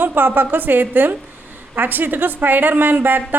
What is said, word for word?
பாப்பாக்கும் சேர்த்து. அக்ஷித்துக்கு spider man back தான்